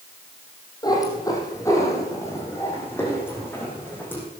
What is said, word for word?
(no speech)